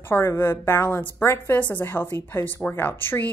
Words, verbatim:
part of a balanced breakfast as a healthy post-workout treat.